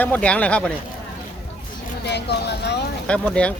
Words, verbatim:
ไข่มดแดงเลยครับอันนี้มดแดงกองละร้อยไข่มดแดง